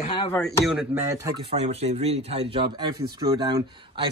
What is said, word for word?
We have our unit made. Thank you very much, James. Really tidy job. Everything's screwed down. I